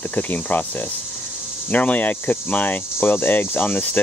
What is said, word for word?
the cooking process. Normally I cook my boiled eggs on the stove.